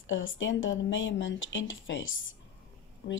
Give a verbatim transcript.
a standard measurement interface,